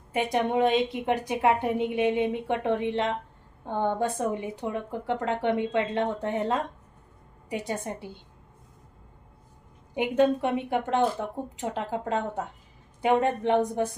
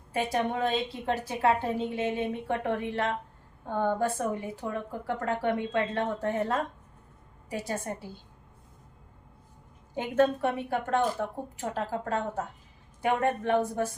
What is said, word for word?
त्याच्यामुळं एकीकडचे काठ निघलेले मी कटोरीला बसवले. थोडं क कपडा कमी पडला होता ह्याला, त्याच्यासाठी. एकदम कमी कपडा होता, खूप छोटा कपडा होता, तेवढ्यात ब्लाऊज बस